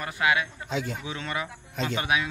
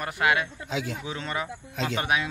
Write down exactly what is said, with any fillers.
मोर सारे गुरु मोर